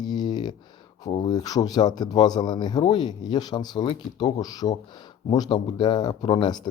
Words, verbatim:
І якщо взяти два зелені герої, є шанс великий того, що можна буде пронести